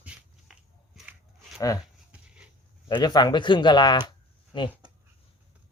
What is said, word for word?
อ่ะเดี๋ยวจะฝังไปครึ่งกะลานี่